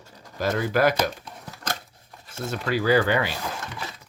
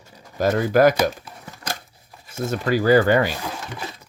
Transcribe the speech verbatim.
battery backup. This is a pretty rare variant.